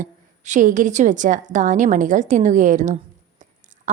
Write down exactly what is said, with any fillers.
ശേഖരിച്ചു വെച്ച ധാന്യമണികൾ തിന്നുകയായിരുന്നു.